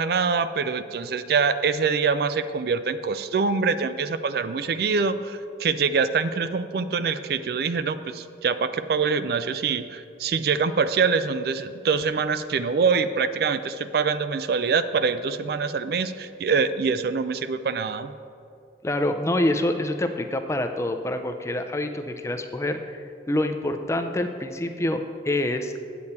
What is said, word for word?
nada, pero entonces ya ese día más se convierte en costumbre, ya empieza a pasar muy seguido, que llegué hasta incluso a un punto en el que yo dije, no, pues ya para qué pago el gimnasio si, si llegan parciales, son de, dos semanas que no voy, prácticamente estoy pagando mensualidad para ir dos semanas al mes y, eh, y eso no me sirve para nada. Claro, no, y eso, eso te aplica para todo, para cualquier hábito que quieras coger. Lo importante al principio es